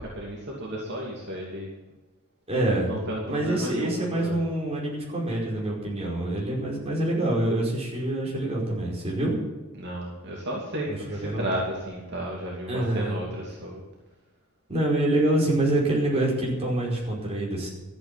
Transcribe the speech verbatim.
A premissa toda é só isso, é ele É, lutando mas contra esse, esse é mais Mayuga. um anime de comédia, na minha opinião. Ele é, mas, mas é legal, eu, eu assisti e achei legal também. Você viu? Não, eu só sei Não do que chegou a se ver, não? trata assim e tal, já vi uma cena ou Aham. outra sobre. Não, é legal assim, mas é aquele negócio, aquele tom mais descontraído, assim.